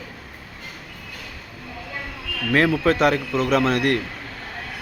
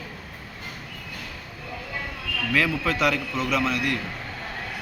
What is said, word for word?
మే ముప్పై తారీఖు ప్రోగ్రాం అనేది